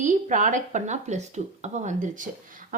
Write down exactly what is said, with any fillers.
Product பண்ணால் plus two அப்போ வந்துருச்சு.